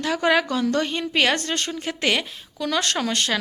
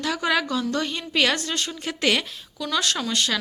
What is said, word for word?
রান্না করা গন্ধহীন পেঁয়াজ রসুন খেতে কোনো সমস্যা